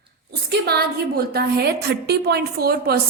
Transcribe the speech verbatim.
उसके बाद ये बोलता है थर्टी पॉइंट फोर परसेंट